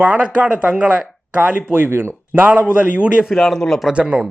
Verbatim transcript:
പാണക്കാട് തങ്ങളെ കാലിപ്പോയി വീണു. നാളെ മുതൽ യു ഡി എഫിലാണെന്നുള്ള പ്രചരണമുണ്ട്.